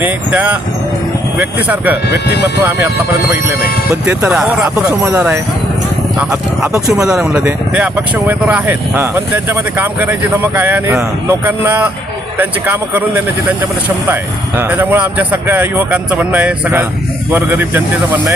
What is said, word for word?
त्या व्यक्तीसारखं व्यक्तिमत्व आम्ही आतापर्यंत बघितले नाही. पण ते तर अपक्ष उमेदवार आहे, अपक्ष उमेदवार आहे म्हणलं ते ते अपक्ष उमेदवार आहेत, पण त्यांच्यामध्ये काम करायची धमक आहे आणि लोकांना त्यांची कामं करून देण्याची त्यांच्यामध्ये क्षमता आहे. त्याच्यामुळे आमच्या सगळ्या युवकांचं म्हणणं आहे, सगळ्या गोरगरीब जनतेचं म्हणणं आहे